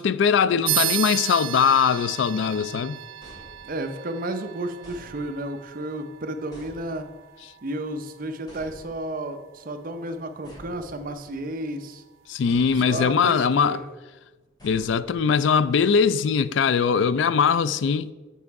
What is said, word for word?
temperado, ele não tá nem mais saudável, saudável, sabe? É, fica mais o gosto do shoyu, né? O shoyu predomina e os vegetais só, só dão mesmo a crocância, a maciez. Sim, mas é uma, é uma... Exatamente, mas é uma belezinha, cara. Eu, eu me amarro assim.